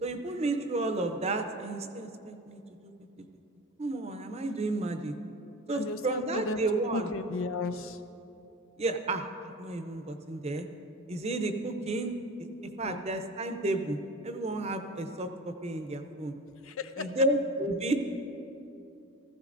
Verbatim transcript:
So you put me through all of that and you still expect me to do fifty fifty. Come on, am I doing magic? And So they'll still from put that day them to one, clean the house. yeah, ah, I've not even gotten there. Is it the cooking? In in fact, there's timetable. Everyone have a soft copy in their phone. The day will be